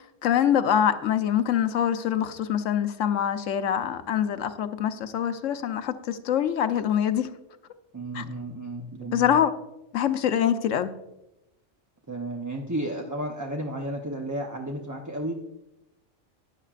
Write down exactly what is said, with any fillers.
كمان بابقى م يعني ممكن أصوّر صورة مخصوص مثلًا السما، شارع، أنزل أخرج أتمشى أصوّر صورة عشان أحط story عليها الأغنية دي. إمم، إمم، إمم، جميل. بصراحة باحب أشير أغاني كتير أوي. تمام، يعني أنتِ طبعًا أغاني معيّنة كده اللي هي علّمت معاكِ أوي؟